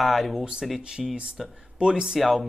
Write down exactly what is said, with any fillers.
ou seletista, policial